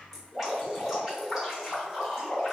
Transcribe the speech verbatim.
(no speech)